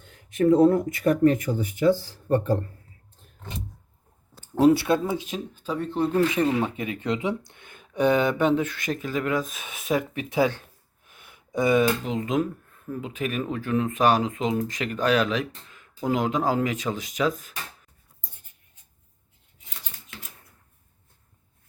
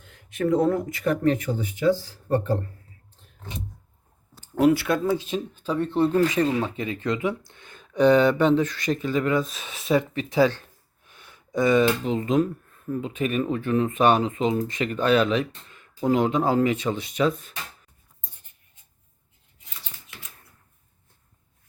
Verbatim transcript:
Şimdi onu çıkartmaya çalışacağız. Bakalım. Onu çıkartmak için tabii ki uygun bir şey bulmak gerekiyordu. Ee, ben de şu şekilde biraz sert bir tel e, buldum. Bu telin ucunu, sağını, solunu bir şekilde ayarlayıp onu oradan almaya çalışacağız.